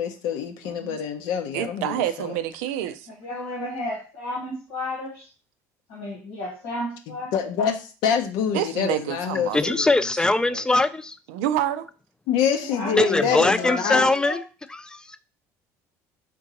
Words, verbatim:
They still eat peanut butter and jelly. I, it, I had so many kids. Have y'all ever had salmon sliders? I mean, yeah, salmon sliders. That, that's that's bougie. That is not did you say salmon sliders? You heard them? Yes, she did. Is it blackened salmon?